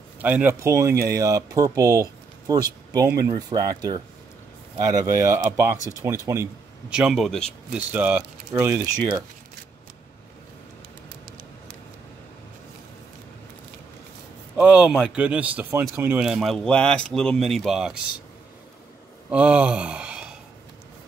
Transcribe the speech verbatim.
I ended up pulling a uh, purple first Bowman refractor out of a, a box of twenty twenty Jumbo this this uh, earlier this year. Oh my goodness, the fun's coming to an end. My last little mini box. Oh,